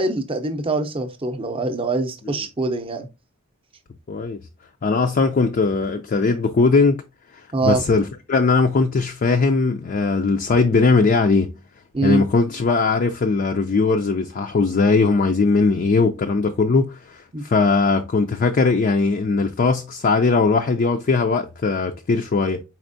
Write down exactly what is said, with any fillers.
التقديم بتاعه لسه مفتوح، لو عايز لو عايز تخش كودينج يعني. طب كويس. انا اصلا كنت ابتديت بكودينج، بس اه. الفكرة ان انا ما كنتش فاهم آه، السايت بنعمل ايه عليه. يعني ما امم. كنتش بقى عارف الريفيورز بيصححوا ازاي، هم عايزين مني ايه والكلام ده كله. فكنت فاكر يعني ان التاسكس عادي لو الواحد يقعد فيها وقت آه، كتير شوية.